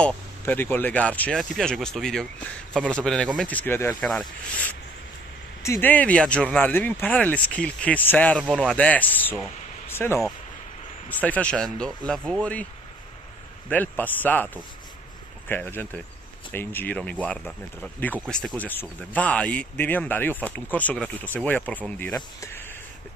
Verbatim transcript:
per ricollegarci, eh? Ti piace questo video? Fammelo sapere nei commenti, iscrivetevi al canale. Ti devi aggiornare, devi imparare le skill che servono adesso, se no stai facendo lavori del passato. Ok, la gente è in giro, mi guarda mentre dico queste cose assurde. Vai, devi andare, io ho fatto un corso gratuito, se vuoi approfondire